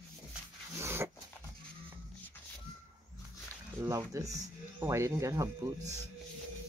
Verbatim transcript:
Love this. Oh, I didn't get her boots.